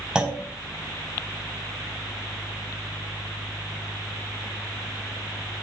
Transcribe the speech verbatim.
(no speech)